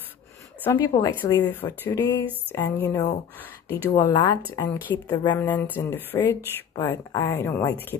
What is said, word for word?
Some people like to leave it for two days and, you know, they do a lot and keep the remnants in the fridge, but I don't like to keep